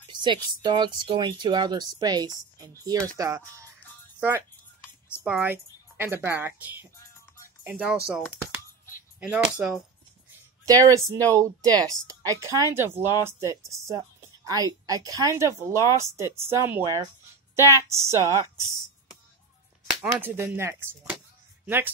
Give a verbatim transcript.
six dogs going to outer space. And here's the front spy and the back. And also, and also, there is no disc. I kind of lost it. So I I kind of lost it somewhere. That sucks. On to the next one. Next.